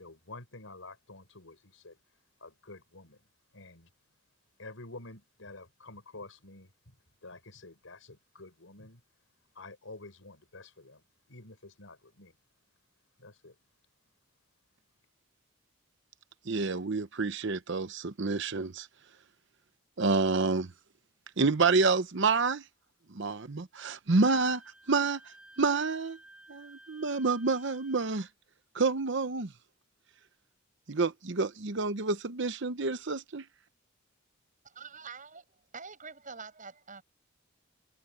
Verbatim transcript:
the one thing I locked onto was he said, a good woman. And every woman that I've come across me that I can say that's a good woman, I always want the best for them, even if it's not with me. That's it. Yeah, we appreciate those submissions. Um, anybody else? My, my, my, my, my, my, my, my, my, my. Come on. You go, you go, you gonna give a submission, dear sister? I, I agree with a lot that. Uh